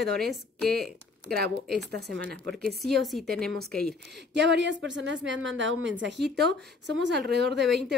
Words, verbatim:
que grabo esta semana, porque sí o sí tenemos que ir. Ya varias personas me han mandado un mensajito, somos alrededor de veinte